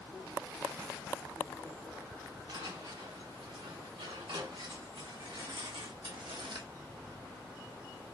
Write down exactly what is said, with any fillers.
(no speech)